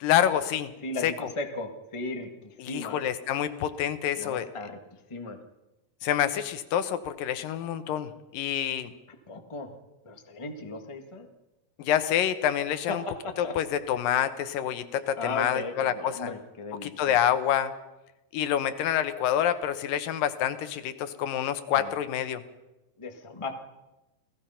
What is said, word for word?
Largo, sí, Sí, larguito, seco. seco. Sí, riquísima. Híjole, está muy potente eso, No, eh, está eh, riquísima. se me hace chistoso porque le echan un montón y ¿A poco? ¿Pero está bien enchilosa esa? ya sé, y también le echan un poquito, pues, de tomate, cebollita Ah, tatemada y okey, toda la okey. No, hombre, cosa, qué poquito de delicia. agua, y lo meten a la licuadora, pero sí le echan bastantes chilitos, como unos cuatro y medio. De samba.